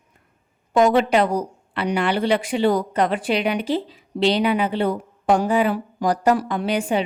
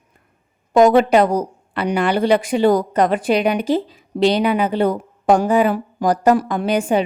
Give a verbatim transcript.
పోగొట్టావు. ఆ నాలుగు లక్షలు కవర్ చేయడానికి బీనా నగలు, బంగారం మొత్తం అమ్మేశాడు.